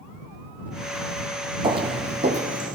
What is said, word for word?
(no speech)